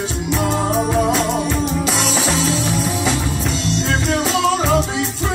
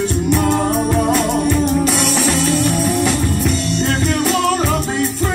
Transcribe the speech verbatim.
tomorrow.